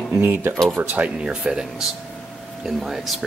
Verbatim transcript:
need to over tighten your fittings, in my experience.